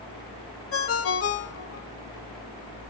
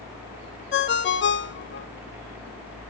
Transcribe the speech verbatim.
(no speech)